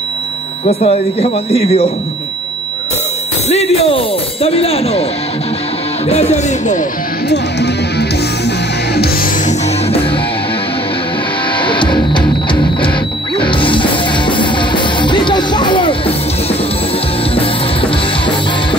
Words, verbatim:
Questa la dedichiamo a Livio. Livio da Milano. Grazie amico. Little power!